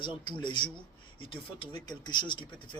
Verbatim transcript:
Tous les jours, il te faut trouver quelque chose qui peut te faire